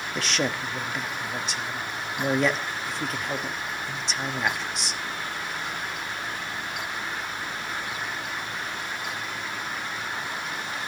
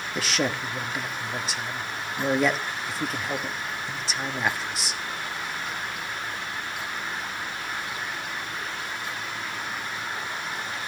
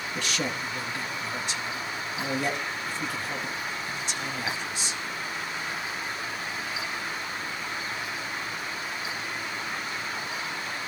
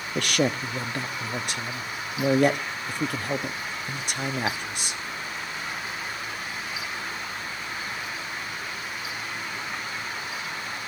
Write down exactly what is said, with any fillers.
The shed will run back in no time, nor yet, if we can help it, any time after us.